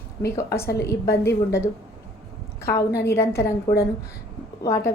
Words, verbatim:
మీకు అసలు ఇబ్బంది ఉండదు. కావున నిరంతరం కూడాను వాటర్